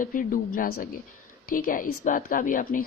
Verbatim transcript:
फिर डूब ना सके। ठीक है, इस बात का भी आपने